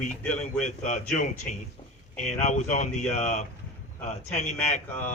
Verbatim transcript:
We dealing with uh, Juneteenth, and I was on the uh, uh, Tammy Mack uh,